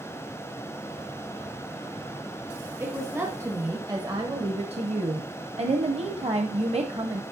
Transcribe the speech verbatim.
It was left to me, as I will leave it to you, and in the meantime you may come and